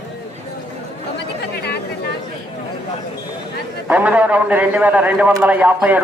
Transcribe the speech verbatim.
తొమ్మిదవ రౌండ్ రెండు వేల రెండు వందల యాభై